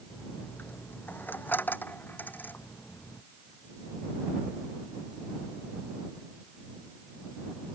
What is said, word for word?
(no speech)